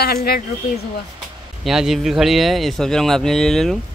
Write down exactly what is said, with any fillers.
Hundred rupees हुआ। यहाँ jeep भी खड़ी है, ये सोच रहा हूँ मैं अपने लिए ले लूँ।